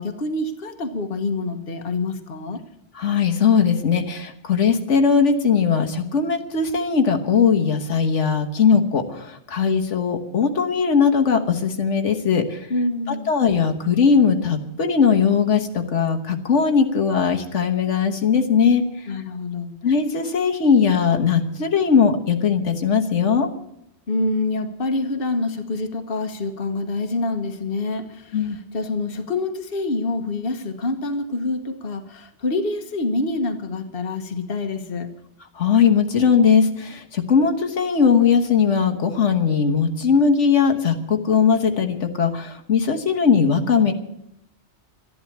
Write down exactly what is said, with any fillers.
逆に控えた方がいいものってありますか？はい、そうですね。コレステロール値には食物繊維が多い野菜やキノコ、海藻、オートミールなどがおすすめです。うバタん。ーやクリームたっぷりの洋菓子とか加工肉は控えめが安心ですね。なるほど。大豆製品やナッツ類も役に立ちますよ。うーん、やっぱり普段の食事とか習慣が大事なんですね。うん。じゃあその食物繊維を増やす簡単な工夫とか、取り入れやすいメニューなんかがあったら知りたいです。はい、もちろんです。食物繊維を増やすには、ご飯にもち麦や雑穀を混ぜたりとか、味噌汁にわかめ